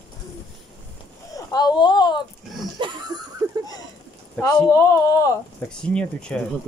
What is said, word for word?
Алло! Такси... Алло! Такси не отвечает.